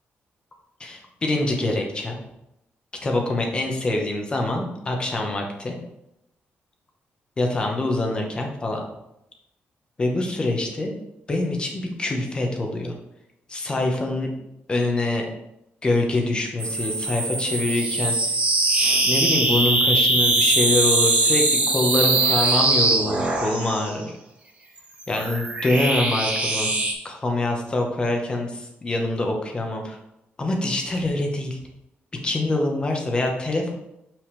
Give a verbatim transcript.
Birinci gerekçem. Kitap okumayı en sevdiğim zaman akşam vakti. Yatağımda uzanırken falan. Ve bu süreçte benim için bir külfet oluyor. Sayfanın önüne gölge düşmesi, sayfa çevirirken ne bileyim burnum kaşınır, bir şeyler olur. Sürekli kollarım, parmağım yorulur, kolum ağrır. Yani dönemem arkamı. Kafamı yastığa koyarken yanımda okuyamam. Ama dijital öyle değil. Bir Kindle'ım varsa veya telefon